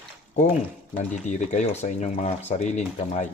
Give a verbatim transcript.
Kung nandidiri kayo sa inyong mga sariling kamay.